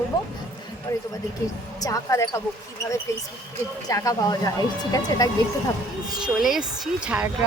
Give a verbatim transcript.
করবো, পরে তোমাদেরকে চাকা দেখাবো কীভাবে ফেসবুক থেকে চাকা পাওয়া যায়। ঠিক আছে, এটা দেখতে থাকবো। চলে এসেছি ঝাড়গ্রাম